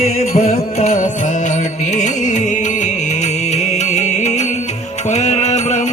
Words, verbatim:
भक्तासाठी परब्रह्म